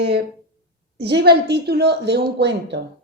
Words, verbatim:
Eh, lleva el título de un cuento.